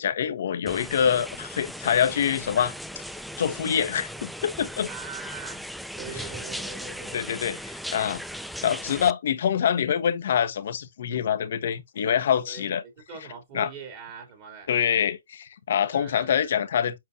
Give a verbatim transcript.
讲，诶，我有一个会，他要去什么做副业，对对对，啊，然后知道你通常你会问他什么是副业嘛，对不对？你会好奇的。你是做什么副业啊？什么的？对，啊，通常他会讲他的